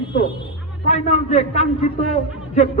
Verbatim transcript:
তাই নাম যে কাঙ্ক্ষিত যে